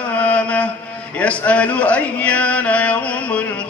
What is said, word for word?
يسأل أيان يوم